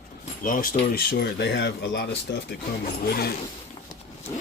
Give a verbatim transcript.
long story short, they have a lot of stuff that comes with it.